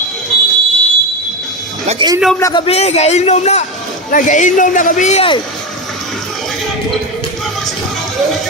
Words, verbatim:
Nag-inom na gabi, nag-inom na. Nag-inom na gabi ay.